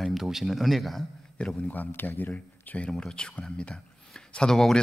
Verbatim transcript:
하나님 도우시는 은혜가 여러분과 함께하기를 주의 이름으로 축원합니다. 사도 바울의